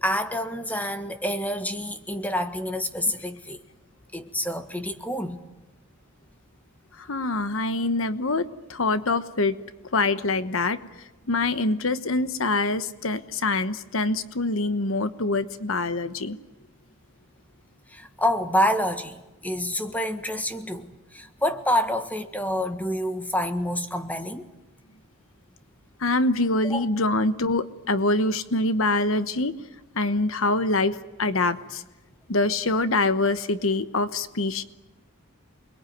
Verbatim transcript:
atoms and energy interacting in a specific way. It's uh, pretty cool. Huh, I never thought of it quite like that. My interest in science, science tends to lean more towards biology. Oh, biology is super interesting too. What part of it uh, do you find most compelling? I'm really drawn to evolutionary biology and how life adapts. The sheer diversity of species